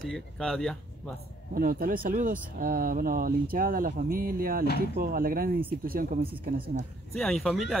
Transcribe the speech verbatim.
sigue cada día más. Bueno, tal vez saludos a, bueno, a la hinchada, a la familia, al equipo, a la gran institución como es Isca Nacional. Sí, a mi familia.